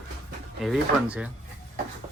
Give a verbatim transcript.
એવી પણ છે.